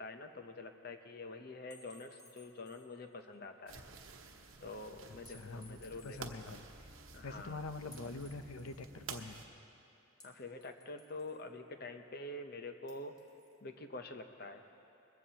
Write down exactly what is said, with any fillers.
है ना, तो मुझे लगता है कि ये वही है जॉनर्स जो जॉनर मुझे पसंद आता है, तो मैं अच्छा जब हाँ, मैं ज़रूर पसंद है। देखूँगा। वैसे तुम्हारा हाँ, मतलब बॉलीवुड में फेवरेट एक्टर कौन है? हाँ फेवरेट एक्टर तो अभी के टाइम पे मेरे को विक्की कौशल लगता है।